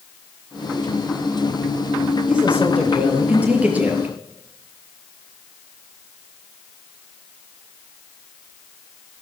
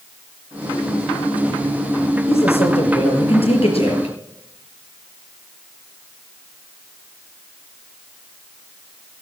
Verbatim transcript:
He's the sort of girl who can take a joke.